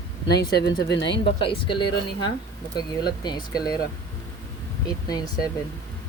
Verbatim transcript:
nine seven seven nine baka eskalera ni ha, baka giulat niya eskalera eight nine seven.